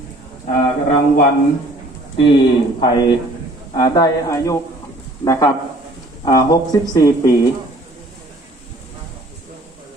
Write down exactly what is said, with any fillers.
รางวัลที่ไผ่ได้อายุนะครับหกสิบสี่ปี